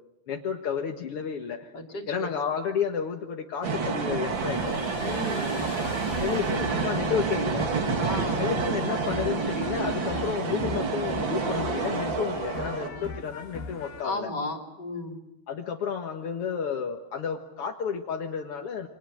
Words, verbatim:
Network coverage இல்லவே இல்ல. ஏன்னா அச்சச்சோ! நாங்க ஆல்ரெடி அந்த ஊத்துக்குடி காட்டுப்பகுதியில இருக்கோம். ம். எங்களுக்கு சுத்தமா நெட்வொர்க்கே இல்ல. ஆ. எங்களுக்கு என்ன பண்றதுன்னு தெரியல. அதுக்கப்புறம் Google மேப்பும் இது பண்ண முடியல. நெட்டும் இல்ல. ஏன்னா அந்த நெட்வொர்க் இல்லாதனால நெட்டும் ஒர்க் ஆகல. ஆமா. ம். அதுக்கப்புறம் அங்கங்க அந்த காட்டு வழி பாதைன்றதுனால